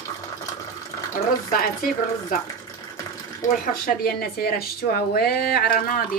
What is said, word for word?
الرزه اتي بالرزه والحرشه ديالنا سايره شتوها واعره ناضيه.